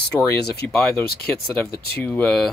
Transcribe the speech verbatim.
story is if you buy those kits that have the two uh,